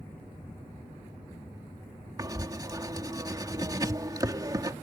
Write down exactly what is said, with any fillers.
(no speech)